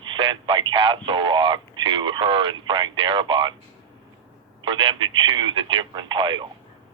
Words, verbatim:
sent by Castle Rock to her and Frank Darabont for them to choose a different title.